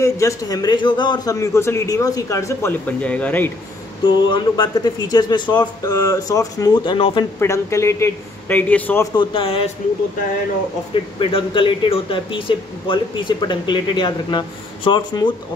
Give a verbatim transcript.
Just haemorrhage होगा और सब म्यूकोसल ईडीमा उसी कार्ड से पॉलिप बन जाएगा, राइट। तो हम लोग बात करते हैं फीचर्स में, soft soft smooth and often पेडंकलेटेड, right. ये सॉफ्ट होता है, स्मूथ होता है एंड ऑफ्टन पेडंकलेटेड होता है। पी से पॉलिप, पी से पेडंकलेटेड याद रखना, सॉफ्ट स्मूथ